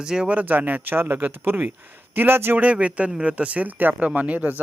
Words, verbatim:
रजेवर जाण्याच्या लगतपूर्वी तिला जेवढे वेतन मिळत असेल त्याप्रमाणे रजा